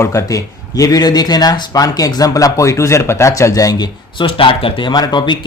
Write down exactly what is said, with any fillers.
करते हैं। ये वीडियो देख लेना, स्पान के एग्जाम्पल आपको ए टू जेड पता चल जाएंगे। सो स्टार्ट करते हैं हमारा टॉपिक।